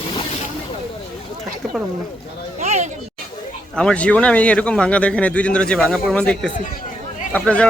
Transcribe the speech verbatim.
আসতে পারলাম না। আমার জীবনে আমি এরকম ভাঙা দেখে দুই দিন ধরে যে ভাঙা পরিমাণ দেখতেছি। আপনারা